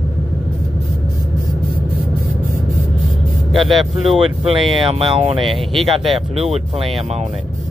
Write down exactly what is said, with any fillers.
Got that fluid film on it. He got that fluid film on it.